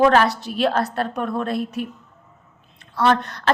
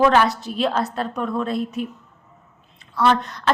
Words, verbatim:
वो राष्ट्रीय स्तर पर हो रही थी। और